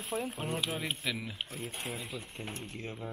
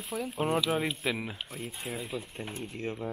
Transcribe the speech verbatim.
Poi? Ho una linterna. Poi è che ascoltami, Dio,